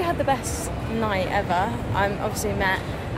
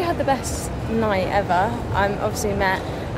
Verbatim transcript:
I had the best night ever. I'm obviously met